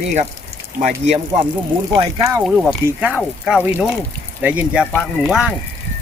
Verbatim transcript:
นี่ครับมาเยี่ยมความสมบูรณ์ก็ไอ้ก้าวหรือว่าปีก้าวก้าววิโนได้ยินจากปากหลวงว่าง